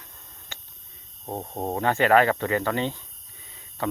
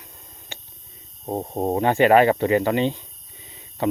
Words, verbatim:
โอ้โหน่าเสียดายกับทุเรียนตอนนี้